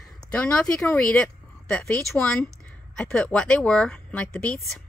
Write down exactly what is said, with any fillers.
Don't know if you can read it, but for each one, I put what they were, like the beets,